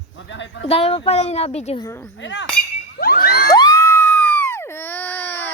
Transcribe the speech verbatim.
Dahil mo pala yung nabidyo ha. Ayun na!